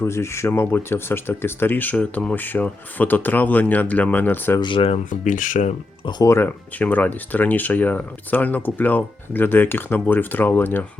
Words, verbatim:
Друзі, що, мабуть, я все ж таки старішою, тому що фототравлення для мене це вже більше горе, чим радість. Раніше я спеціально купляв для деяких наборів травлення,